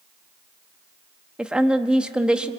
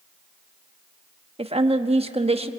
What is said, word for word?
If under these conditions